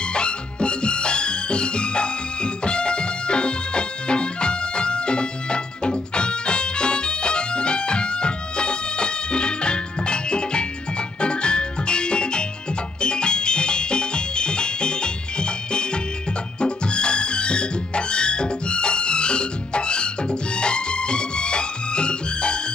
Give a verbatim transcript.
(no speech)